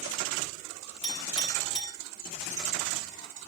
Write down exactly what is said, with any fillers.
(no speech)